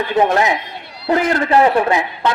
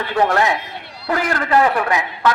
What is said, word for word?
வச்சுக்கோங்களேன், புரியுறதுக்காக சொல்றேன்.